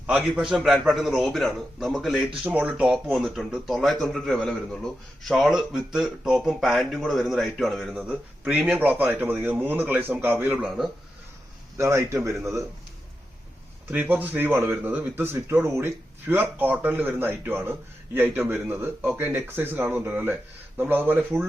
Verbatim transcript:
Aghi fashion brand partner റോബിനാണ്. നമുക്ക് latest model top വന്നിട്ടുണ്ട്. തൊള്ളായിരത്തി തൊണ്ണൂറ് രൂപ വില വരുന്നുള്ളൂ. ഷാള് വിത്ത് ടോപ്പും പാന്റും കൂടെ വരുന്ന ഒരു ഐറ്റം ആണ് വരുന്നത്. പ്രീമിയം ക്ലോത്ത് ആണ് ഐറ്റം വന്നിരിക്കുന്നത്. മൂന്ന് കളേഴ്സ് നമുക്ക് അവൈലബിൾ ആണ്. ഇതാണ് ഐറ്റം വരുന്നത്. ത്രീ ഫോർത്ത് സ്ലീവ് ആണ് വരുന്നത്. വിത്ത് സ്ലിറ്റോട് കൂടി പ്യുവർ കോട്ടണിൽ വരുന്ന ഐറ്റം ആണ് ഈ ഐറ്റം വരുന്നത്. ഓക്കെ, നെക്ക് സൈസ് കാണുന്നുണ്ടല്ലോ അല്ലെ. നമ്മൾ അതുപോലെ ഫുൾ